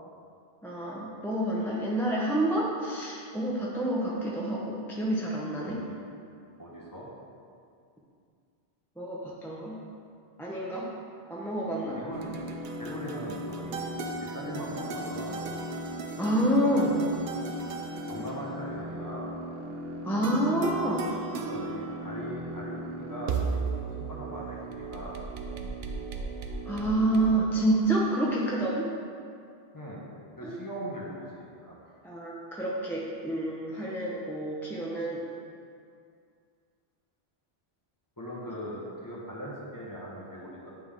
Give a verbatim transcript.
아 먹어봤나? 옛날에 한 번 먹어봤던 것 같기도 하고 기억이 잘 안 나네. 먹어봤던가? 아닌가? 안 먹어봤나? 아, 아, 아, 진짜? 그렇게 크다고? 아, 그렇게, 음, 하려고 키우는, 물론 그 지금 밸런스 게임에 나오는 개구리도